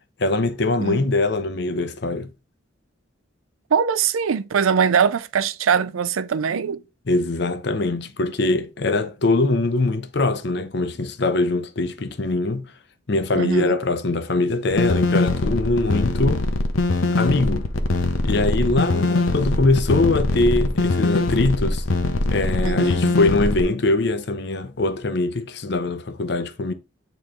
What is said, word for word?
Ela meteu a mãe Hum. dela no meio da história. Como assim? Pois a mãe dela vai ficar chateada com você também? Exatamente, porque era todo mundo muito próximo, né? Como a gente estudava junto desde pequenininho, minha família era Uhum. próxima da família dela, então era todo mundo muito amigo. E aí lá, quando começou a ter esses atritos, é, a gente Uhum. foi num evento, eu e essa minha outra amiga que estudava na faculdade comigo.